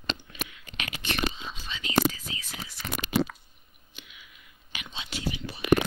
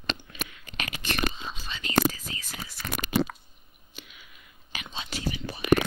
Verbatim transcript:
and cure for these diseases. And what's even worse,